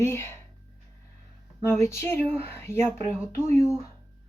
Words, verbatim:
І на вечерю я приготую